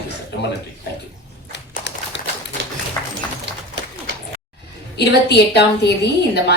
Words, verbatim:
ரொம்ப நன்றி. தேங்க்யூ. இருபத்தி எட்டாம் தேதி இந்த